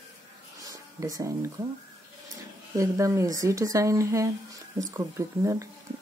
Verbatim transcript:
Design को। एकदम easy design है, इसको बिगनर